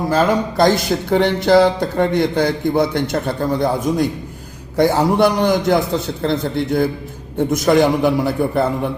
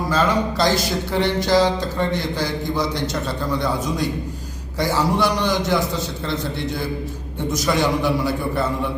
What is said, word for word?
madam, काही शेतकऱ्यांच्या तक्रारी येत आहेत की बा त्यांच्या खात्यामध्ये अजूनही काही अनुदान जे असतात शेतकऱ्यांसाठी, जे ते दुष्काळी अनुदान म्हणा किंवा काही अनुदान